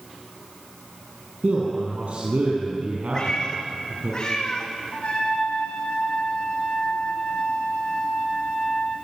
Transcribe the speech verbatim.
Philip wants to live and be happy because